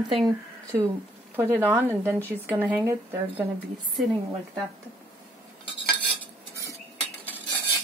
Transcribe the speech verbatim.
thing to put it on, and then she's gonna hang it. They're gonna be sitting like that.